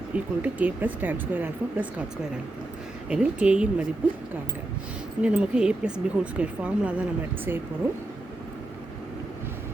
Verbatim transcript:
Equal to K plus tan square alpha plus God square alpha எனில் கேயின் மதிப்பு காண்க. இங்கே நமக்கு ஏ plus B whole square formula தான் நம்ம செய்ய போகிறோம்.